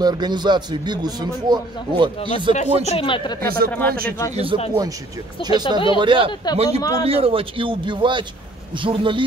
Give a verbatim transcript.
организации Бігус.Інфо, вот, и закончите, и закончите, и закончите, честно говоря, манипулировать и убивать журналистов.